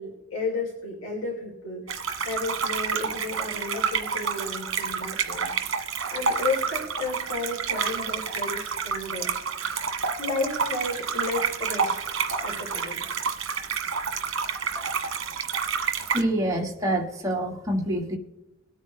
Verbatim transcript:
elder spe- elder people that is more interested in listening to learn from background. And respect the style time was very strong then. Life felt less rushed at the time. Yes, that's uh, completely.